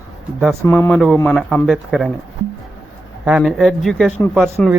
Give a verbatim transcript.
దశమమ్మడు మన అంబేద్కర్ అని. An education person with